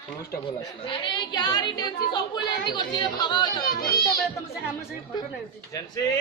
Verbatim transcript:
समस्त बोला अरे यार ई डेंसी सब बोले एंती करछि रे भागा होय त बेले तुम से हम से फोटो नै होती जेंसी